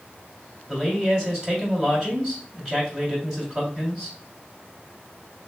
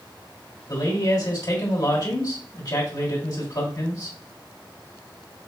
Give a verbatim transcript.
The lady as has taken the lodgings, ejaculated Missus Clumpkins.